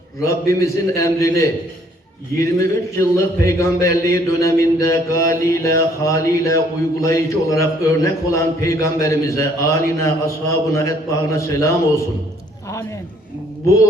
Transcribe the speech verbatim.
Rabbimizin emrini yirmi üç yıllık peygamberliği döneminde galiyle, haliyle uygulayıcı olarak örnek olan peygamberimize, âline, ashabına, etbaına selam olsun. Amin. Bu